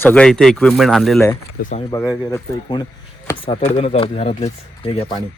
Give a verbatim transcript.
सगळं इथे इक्विपमेंट आणलेलं आहे. तसं आम्ही बघायला गेलं तर एकूण सात आठ जणच आहोत घरातलेच. हे घ्या पाणी.